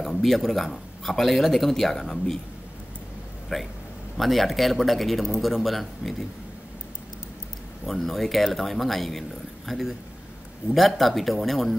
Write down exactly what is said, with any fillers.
B අකුර ගන්නවා. කපල වේලා දෙකම තියා ගන්නවා B. right. මම යට කෑල්ල පොඩ්ඩක් එළියට මුව කරමු බලන්න මේ තියෙන. ඔන්න ඔය කෑල්ල තමයි මම අයින් වෙන්න ඕනේ. හරිද? උඩත් අපිට ඕනේ ඔන්න